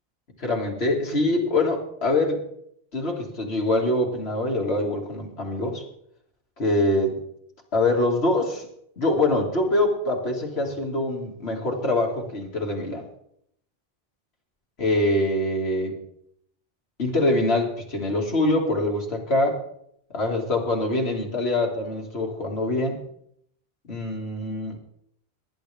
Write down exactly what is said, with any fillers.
Claramente, sí, bueno, a ver, es lo que estoy, yo igual yo opinaba y hablaba igual con amigos, que, a ver, los dos, yo, bueno, yo veo a P S G haciendo un mejor trabajo que Inter de Milán. Eh, Inter de Milán pues tiene lo suyo, por algo está acá, ha estado jugando bien, en Italia también estuvo jugando bien. Mm,